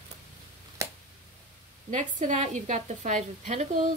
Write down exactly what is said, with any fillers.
Next to that, you've got the Five of Pentacles.